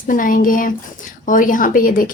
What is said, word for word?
बनाएंगे हैं। और यहाँ पे ये देखिए